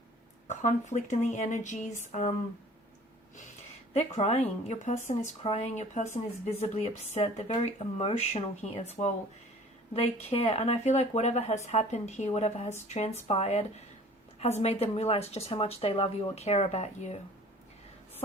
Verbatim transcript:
conflict in the energies. Um, they're crying. Your person is crying. Your person is visibly upset. They're very emotional here as well. They care. And I feel like whatever has happened here, whatever has transpired, has made them realize just how much they love you or care about you.